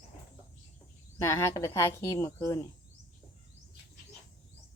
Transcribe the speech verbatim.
หน้าฮะก็ได้ทาครีมเมื่อคืน